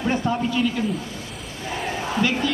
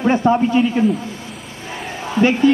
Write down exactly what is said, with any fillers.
ഇവിടെ സ്ഥാപിച്ചിരിക്കുന്നു. വ്യക്തി